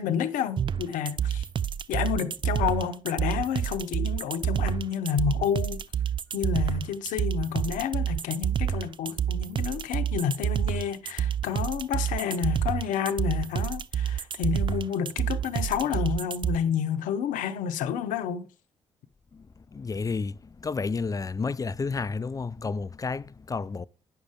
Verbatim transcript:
mình nick đâu là giải vô địch châu Âu không, là đá với không chỉ những đội trong Anh như là em u, như là Chelsea, mà còn đá với lại cả những cái câu lạc bộ những cái nước khác như là Tây Ban Nha, có Barca nè, có Real nè đó. Thì Liverpool vô địch cái cúp nó đã sáu lần không, là nhiều thứ ba trong lịch sử luôn đó không. Vậy thì có vẻ như là mới chỉ là thứ hai đúng không? Còn một cái câu lạc bộ